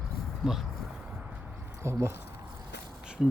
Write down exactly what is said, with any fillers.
Bak. Bak bak.